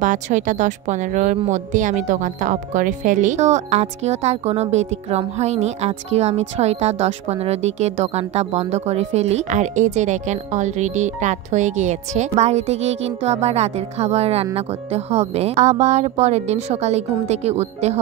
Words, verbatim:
বা ছয়টা দশ পনেরোর মধ্যে আমি দোকানটা অফ করে ফেলি। তো আজকেও তার কোনো ব্যতিক্রম হয়নি, আজকেও আমি ছয়টা দশ পনেরো দিকে দোকানটা বন্ধ করে ফেলি। আর এই যে দেখেন অলরেডি রাত হয়ে গিয়েছে, বাড়িতে গিয়ে কিন্তু আবার রাতের খাবার রান্না করতে হবে, আবার পরের দিন সকালে ঘুম থেকে উঠতে হবে।